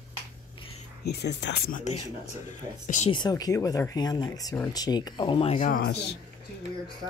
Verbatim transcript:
He says, that's my baby. So she's so cute with her hand next to her cheek. Oh my gosh.